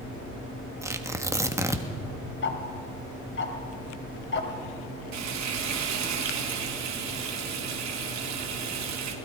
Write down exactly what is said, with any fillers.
(no speech)